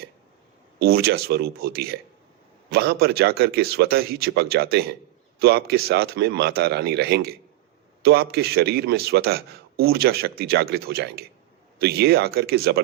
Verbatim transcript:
ऊर्जा स्वरूप होती है। वहां पर जाकर के स्वतः ही चिपक जाते हैं तो आपके साथ में माता रानी रहेंगे, तो आपके शरीर में स्वतः ऊर्जा शक्ति जागृत हो जाएंगे। तो ये आकर के जबरदस्त